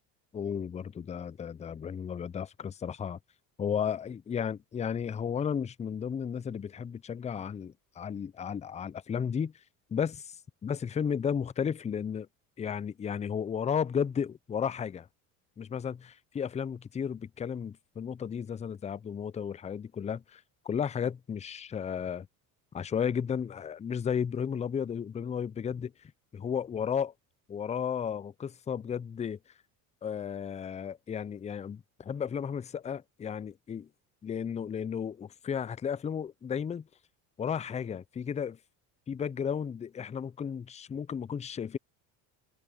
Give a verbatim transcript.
وبرضه ده ده ده ابراهيم الابيض ده فكره الصراحه. هو يعني يعني هو انا مش من ضمن الناس اللي بتحب تشجع على على على, على الافلام دي. بس بس الفيلم ده مختلف لان يعني يعني هو وراه بجد وراه حاجه. مش مثلا في افلام كتير بتتكلم في النقطه دي مثلا زي عبده موته والحاجات دي كلها. كلها حاجات مش آه، عشوائيه جدا. آه، مش زي ابراهيم الابيض. ابراهيم الابيض بجد هو وراه وراه قصه بجد. آه يعني يعني بحب افلام احمد السقا يعني إيه، لانه لانه فيها هتلاقي افلامه دايما وراها حاجه في كده. في باك جراوند احنا ممكن ممكن ما نكونش شايفين.